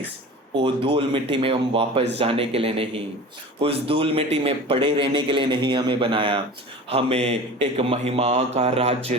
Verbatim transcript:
वो धूल मिट्टी में हम वापस जाने के लिए नहीं, उस धूल मिट्टी में पड़े रहने के लिए नहीं हमें बनाया। हमें एक महिमा का राज्य